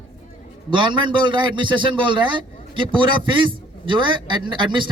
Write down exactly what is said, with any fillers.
government बोल रहा है, एडमिनिस्ट्रेशन बोल रहा है कि पूरा फीस जो है एडमिनिस्ट्रेशन